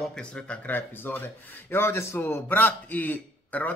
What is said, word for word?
Opet sretan kraj epizode. I ovdje su brat i